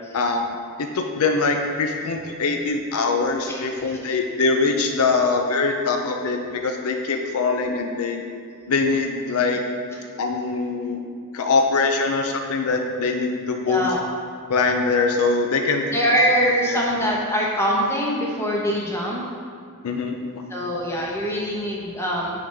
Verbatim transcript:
Uh, it took them like fifteen to eighteen hours before they, they reached the very top of it because they keep falling and they they need like um cooperation or something that they need to both Yeah. climb there so they can. There are some that are counting before they jump. Mhm. So yeah, you really need um